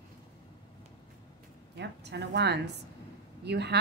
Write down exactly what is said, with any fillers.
Yep, Ten of Wands. You have